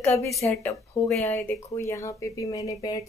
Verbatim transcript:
का भी सेटअप हो गया है। देखो यहाँ पे भी मैंने बेड